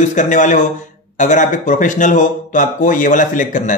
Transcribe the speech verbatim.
Use करने वाले हो, अगर आप एक प्रोफेशनल हो तो आपको ये वाला सिलेक्ट करना है।